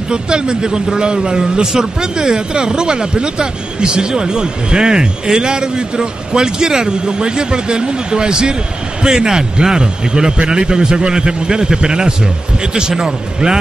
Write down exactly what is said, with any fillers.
Totalmente controlado el balón, lo sorprende desde atrás, roba la pelota y se lleva el golpe. Sí. El árbitro, cualquier árbitro en cualquier parte del mundo te va a decir penal. Claro, y con los penalitos que sacó en este mundial, este es penalazo. Esto es enorme. Claro.